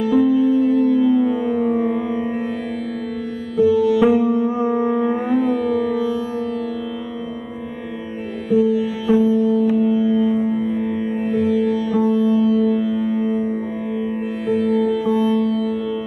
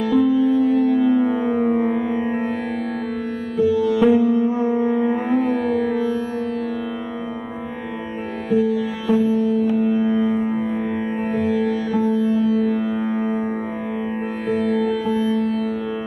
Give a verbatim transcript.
(no speech)